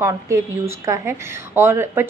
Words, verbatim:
concave use का है और